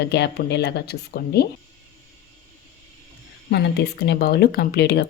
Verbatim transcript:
Gap ఉండేలాగా చూసుకోండి. మనం తీసుకునే బౌల్ కంప్లీట్గా